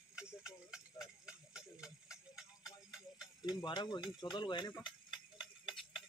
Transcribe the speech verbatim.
team बारह को होगी, चौदह लोग आए ना पा